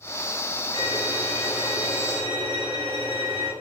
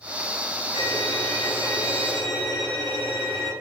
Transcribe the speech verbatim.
(no speech)